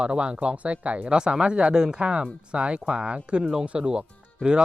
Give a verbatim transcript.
ระหว่างคลองไส้ไก่เราสามารถที่จะเดินข้ามซ้ายขวาขึ้นลงสะดวกหรือเรา